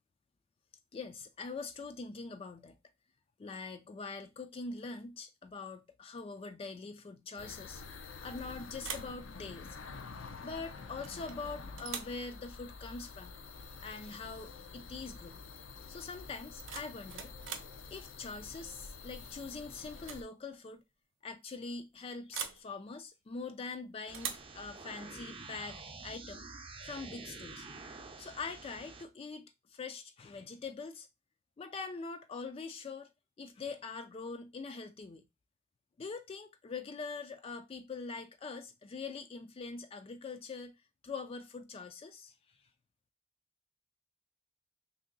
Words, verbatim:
Yes, I was too thinking about that. Like while cooking lunch, about how our daily food choices are not just about days, but also about uh, where the food comes from and how it is grown. So sometimes I wonder if choices like choosing simple local food actually helps farmers more than buying a fancy packed item from big stores. So I try to eat fresh vegetables, but I am not always sure if they are grown in a healthy way. Do you think regular uh, people like us really influence agriculture through our food choices?